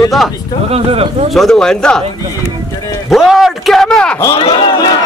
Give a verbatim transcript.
저도 완다. 볼게마.